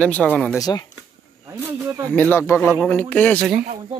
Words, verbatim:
सगन हुँदैछ हामी लगभग लगभग निकै आइसक्यौँ।